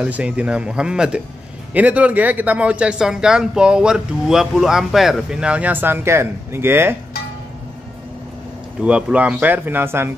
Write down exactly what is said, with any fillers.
Sayyidina Muhammad. Ini turun nggih, kita mau cek soundkan power dua puluh ampere, finalnya Sanken. Ini nggih. dua puluh ampere final Sanken.